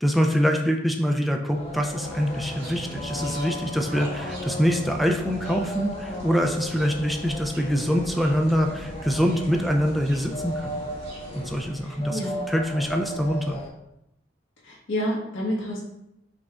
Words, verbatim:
dass man vielleicht wirklich mal wieder guckt, was ist eigentlich hier wichtig? Ist es wichtig, dass wir das nächste iPhone kaufen oder ist es vielleicht wichtig, dass wir gesund zueinander, gesund miteinander hier sitzen können und solche Sachen. Das Ja. fällt für mich alles darunter. Ja, damit hast